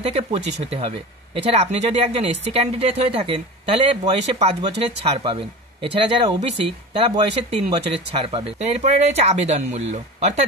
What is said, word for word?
থেকে পঁচিশ হতে হবে। এছাড়া আপনি যদি একজন এসসি ক্যান্ডিডেট হয়ে থাকেন তাহলে বয়সে পাঁচ বছরের ছাড় পাবেন। এছাড়া যারা ওবিসি তারা বয়সে তিন বছরের ছাড় পাবে। তো এরপরে রয়েছে আবেদন মূল্য, অর্থাৎ